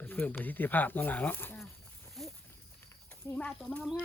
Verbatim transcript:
ไปเพิ่มประสิทธิภาพนั่นแหละเนาะนี่มาตัวมันงาม